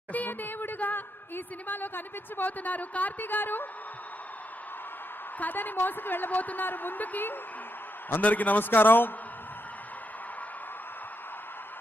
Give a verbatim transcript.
దేవుడుగా ఈ సినిమాలో కనిపించబోతున్నారు కార్తీ గారు. కథని మోసుకు వెళ్ళబోతున్నారు ముందుకి. అందరికీ నమస్కారం.